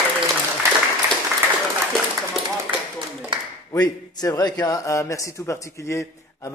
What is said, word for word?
Oui, c'est vrai qu'un merci tout particulier